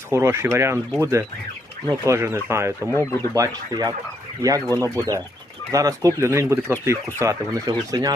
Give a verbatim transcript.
хороший варіант буде, ну теж не знаю, тому буду бачити, як, як воно буде. Зараз куплю, ну він буде просто їх кусати, вони ще гусеня.